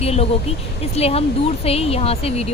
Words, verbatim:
लोगों की, इसलिए हम दूर से ही यहाँ से वीडियो